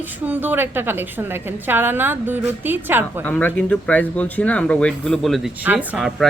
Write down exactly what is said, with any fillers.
সুন্দর একটা কালেকশন দেখেন, চার আনা দুই রতি চার পয়েন্ট। আমরা কিন্তু প্রাইস বলছি না, আমরা ওয়েট গুলো বলে দিচ্ছি। আর